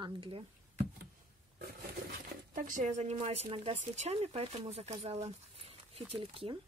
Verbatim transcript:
Англия. Также я занимаюсь иногда свечами, поэтому заказала фитильки.